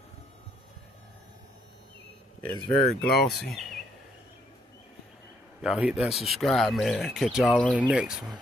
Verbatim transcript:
It's very glossy. Y'all hit that subscribe, man. Catch y'all on the next one.